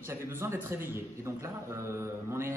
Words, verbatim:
J'avais besoin d'être réveillé. Et donc là, euh, mon